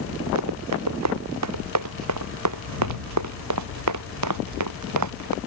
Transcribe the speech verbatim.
(no speech)